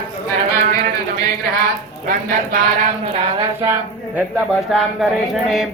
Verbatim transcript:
सर्वामेन तमे ग्रहात् गन्धर्वारां मुदादर्शं यत्तपश्चां गरीषिणीं